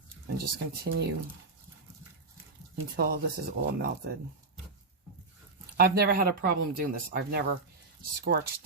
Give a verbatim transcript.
And just continue until this is all melted. I've never had a problem doing this. I've never scorched